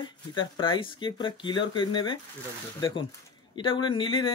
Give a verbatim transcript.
इतार price के पूरा clear कर नेबे देखुन इटा गोटे नीली